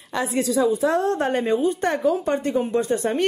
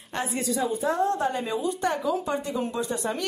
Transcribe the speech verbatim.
Así que si os ha gustado, dale me gusta, compartid con vuestros amigos.